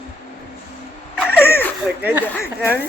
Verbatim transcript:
Oke,